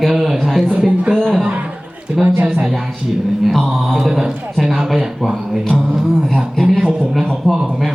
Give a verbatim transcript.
เกอร์ใช่เป็นสปริงเกอร์จะต้องใช้สายยางฉีดอะไรเงี้ยก็จะแบบใช้น้ำประหยัดกว่าอะไรเงี้ยที่ไม่ใช่ของผมนะของพ่อกับของแม่